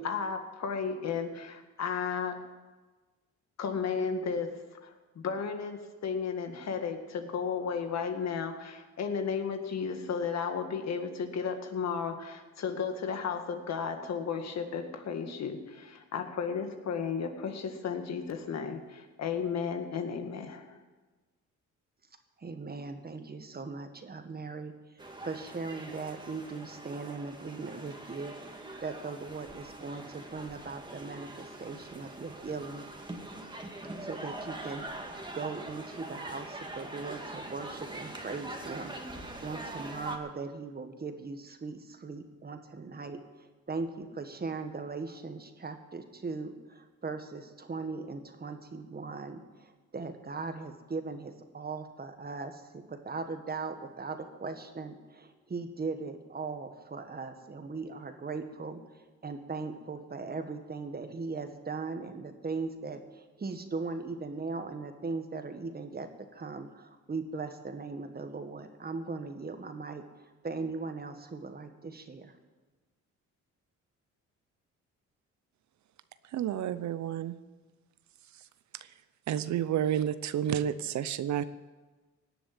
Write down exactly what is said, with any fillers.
I pray and I command this burning, stinging, and headache to go away right now in the name of Jesus, so that I will be able to get up tomorrow to go to the house of God to worship and praise you. I pray this prayer in your precious Son Jesus' name. Amen and amen. Amen. Thank you so much, uh, Mary, for sharing that. We do stand in agreement with you that the Lord is going to bring about the manifestation of your healing so that you can go into the house of the Lord to worship and praise Him on tomorrow, that He will give you sweet sleep on tonight. Thank you for sharing Galatians chapter two, verses twenty and twenty-one, that God has given His all for us. Without a doubt, without a question, He did it all for us, and we are grateful and thankful for everything that He has done and the things that He's doing even now and the things that are even yet to come. We bless the name of the Lord. I'm going to yield my mic for anyone else who would like to share. Hello, everyone. As we were in the two-minute session, I